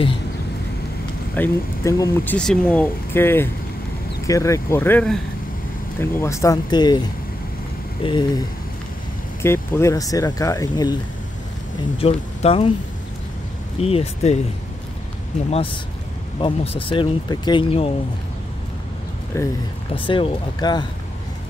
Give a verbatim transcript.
Hay, tengo muchísimo que, que recorrer, tengo bastante eh, que poder hacer acá en el en Yorktown, y este nomás vamos a hacer un pequeño eh, paseo acá